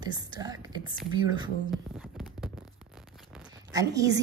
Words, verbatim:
this stack. It's beautiful and easy